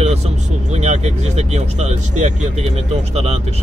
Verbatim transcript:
Somos sublinhar que existe aqui um restaurante, existia aqui antigamente um restaurante